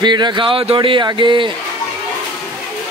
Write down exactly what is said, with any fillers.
भीड़ रखाओ थोड़ी आगे।